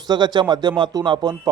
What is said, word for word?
पुस्तकाच्या माध्यमातून आपण